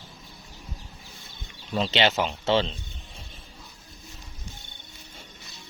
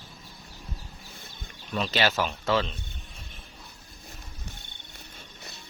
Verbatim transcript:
มะม่วงแก้วสองต้น